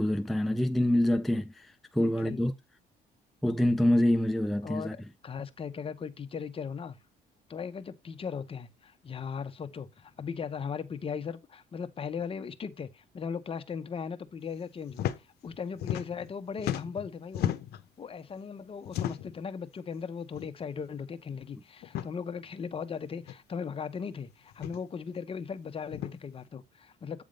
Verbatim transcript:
गुजरता है ना, जिस दिन मिल जाते हैं स्कूल वाले एकदम। दोस्त, उस दिन तो मजे ही मजे हो जाते हैं और सारे। खास करके अगर कोई टीचर वीचर हो ना, तो भाई अगर जब टीचर होते हैं, यार सोचो, अभी क्या था, हमारे पीटीआई सर मतलब पहले वाले स्ट्रिक्ट थे, मतलब हम लोग क्लास टेंथ में आए ना तो पीटीआई सर चेंज हुए। उस टाइम जो पीटीआई सर आए थे वो बड़े हम्बल थे भाई। वो वो ऐसा नहीं है, मतलब वो समझते थे ना कि बच्चों के अंदर वो थोड़ी एक्साइटमेंट होती है खेलने की। तो हम लोग अगर खेलने पहुंच जाते थे तो हमें भगाते नहीं थे, हमें वो कुछ भी करके इनफैक्ट बचा लेते थे कई बार तो। मतलब